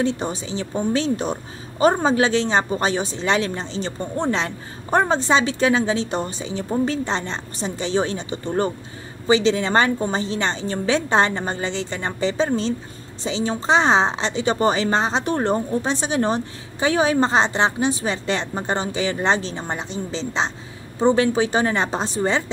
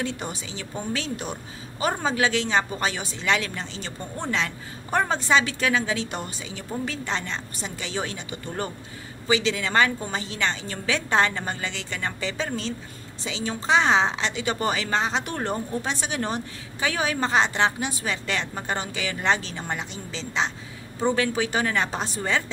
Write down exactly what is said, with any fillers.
nito sa inyo pong main door, or maglagay nga po kayo sa ilalim ng inyo pong unan, or magsabit ka ng ganito sa inyo pong bintana kung saan kayo inatutulog. Pwede rin naman kung mahina ang inyong benta na maglagay ka ng peppermint sa inyong kaha, at ito po ay makakatulong upang sa ganon kayo ay maka-attract ng swerte at magkaroon kayo lagi ng malaking benta. Proven po ito na napakaswerte.